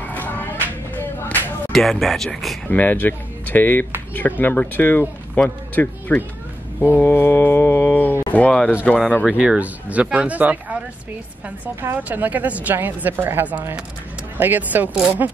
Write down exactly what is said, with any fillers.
Dad magic. Magic tape. Trick number two. One, two, three. Whoa. What is going on over here? Is zipper and stuff? This like outer space pencil pouch, and look at this giant zipper it has on it. Like, it's so cool.